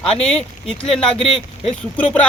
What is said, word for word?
आणि इथले नागरिक हे सुखरूप